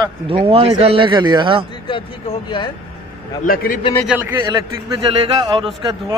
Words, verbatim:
धुआं निकलने के लिए। हाँ ठीक है, ठीक हो गया है। लकड़ी पे नहीं जल के इलेक्ट्रिक पे जलेगा और उसका धुआं